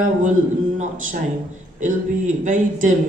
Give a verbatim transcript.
will not shine. It will be very dim.